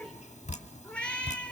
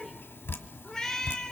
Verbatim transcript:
(no speech)